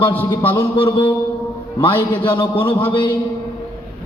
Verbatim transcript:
বার্ষিকী পালন করব, মাইকে যেন কোনোভাবেই